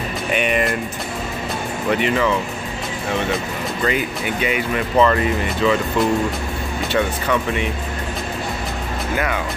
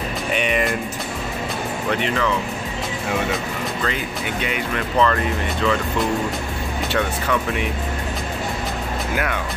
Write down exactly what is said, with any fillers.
And what do you know? It was a great engagement party. We enjoyed the food, each other's company. Now,